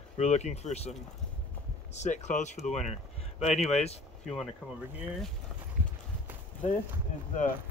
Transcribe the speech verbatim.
we're looking for some sick clothes for the winter. But anyways, if you want to come over here, this is the